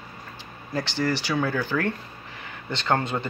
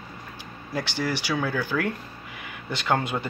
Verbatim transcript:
Next is Tomb Raider three. This comes with the